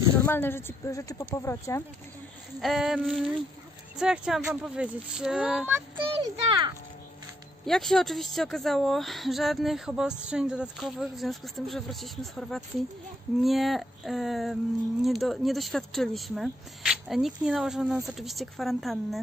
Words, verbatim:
Normalne rzeczy, rzeczy po powrocie. Um, co ja chciałam wam powiedzieć? No, Matylda! Jak się oczywiście okazało, żadnych obostrzeń dodatkowych w związku z tym, że wróciliśmy z Chorwacji, nie, um, nie, do, nie doświadczyliśmy. Nikt nie nałożył na nas oczywiście kwarantanny.